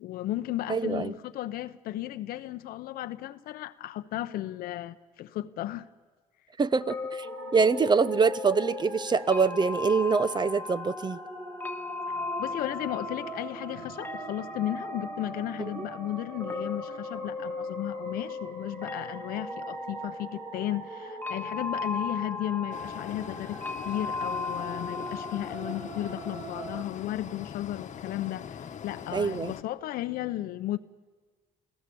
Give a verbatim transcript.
وممكن بقى في ايوه ايوه. الخطوة الجاية، في التغيير الجاي ان شاء الله بعد كام سنة احطها في ال- في الخطة. يعني انتي خلاص دلوقتي فاضل لك ايه في الشقه برضه؟ يعني ايه اللي ناقص عايزه تظبطيه؟ بصي، وانا زي ما قلت لك اي حاجة خشب اتخلصت منها وجبت مكانها حاجات مهم. بقى مودرن، اللي هي مش خشب، لا معظمها قماش، وقماش بقى انواع، في قطيفة، في كتان. الحاجات بقى اللي هي هادية، ما يبقاش عليها زخارف كتير، او ما يبقاش فيها الوان كتير داخلة في بعضها، وورد وشجر والكلام ده. لا، ايوه. البساطة هي المود.